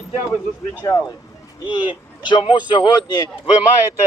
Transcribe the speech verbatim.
Ви зустрічали. І чому сьогодні ви маєте